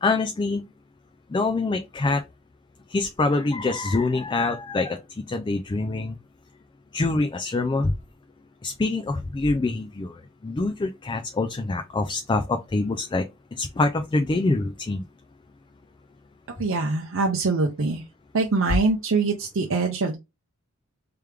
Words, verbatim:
Honestly, knowing my cat, he's probably just zoning out like a tita daydreaming during a sermon. Speaking of weird behavior, do your cats also knock off stuff off tables like it's part of their daily routine? Oh, yeah, absolutely. Like mine treats the edge of